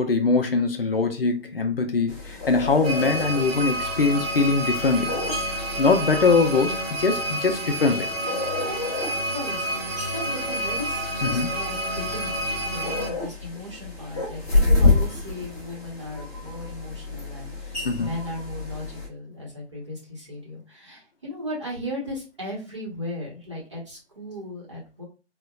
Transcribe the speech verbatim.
about emotions, logic, empathy, and how men and women experience feeling differently. Not better or worse, just just differently. Yes, not different. Let's just Mhm. uh, begin with this emotion part. Like people always say women are more emotional and Mhm. men are more logical, as I previously said you. You know what? I hear this everywhere, like at school, at work.